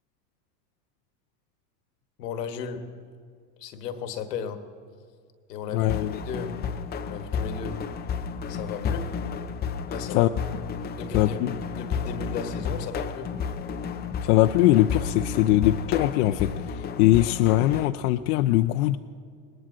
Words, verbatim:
Bon, là, Jules, c'est bien qu'on s'appelle, hein. Et on l'a vu tous Ouais, les deux. On l'a vu tous les deux. Ça va plus. Là, ça va. ça, Depuis le ça va début, plus. depuis le début de la saison, ça va plus. Ça va plus. Et le pire, c'est que c'est de, de pire en pire, en fait. Et ils sont vraiment en train de perdre le goût